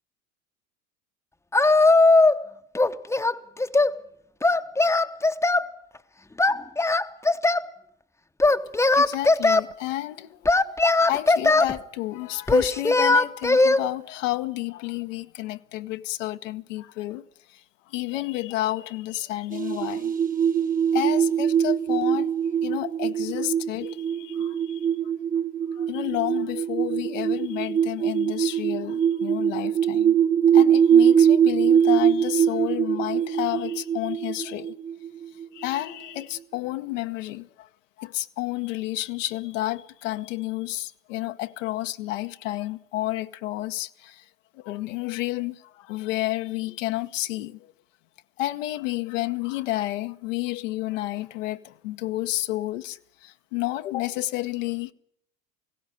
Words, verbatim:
Oh, boop, lig op de stoep. Boep, lig op de stoep. Boep, lig op de stoep. Boep, lig op de stoep. And I feel that too, especially when I think about how deeply we connected with certain people, even without understanding why. As if the bond, you know, existed, you know, long before we ever met them in this real, you know, lifetime. And it makes me believe that the soul might have its own history and its own memory, its own relationship that continues, you know, across lifetime or across uh, you know, realm where we cannot see. And maybe when we die, we reunite with those souls, not necessarily